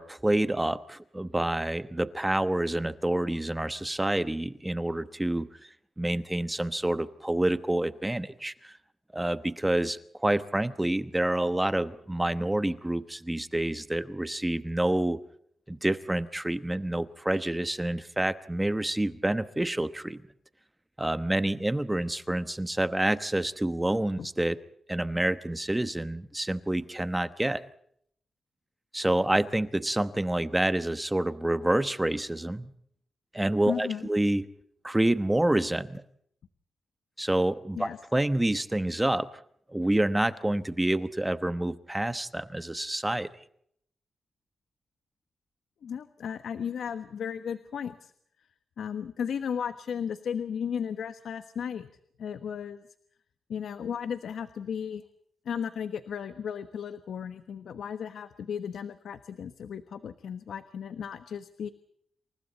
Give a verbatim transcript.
played up by the powers and authorities in our society in order to maintain some sort of political advantage. Uh, because, quite frankly, there are a lot of minority groups these days that receive no different treatment, no prejudice, and in fact may receive beneficial treatment. Uh, many immigrants, for instance, have access to loans that an American citizen simply cannot get. So I think that something like that is a sort of reverse racism and will Mhm. actually create more resentment. So by Yes. playing these things up, we are not going to be able to ever move past them as a society. No, uh, uh, you have very good points. Because even watching the State of the Union address last night, it was, you know, why does it have to be? And I'm not going to get really, really political or anything, but why does it have to be the Democrats against the Republicans? Why can it not just be